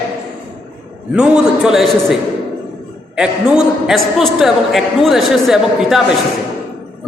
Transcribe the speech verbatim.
নূর চলে এসেছে, এক নূর স্পষ্ট এবং এক নূর এসেছে এবং কিতাব এসেছে।